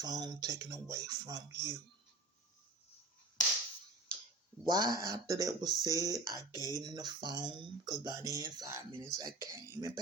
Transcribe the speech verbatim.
phone taken away from you. Right after that was said, I gave him the phone, because by then five minutes had came and